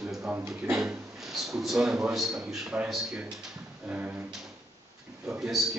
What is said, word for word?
Wie Pan, to kiedy skłócone wojska hiszpańskie, papieskie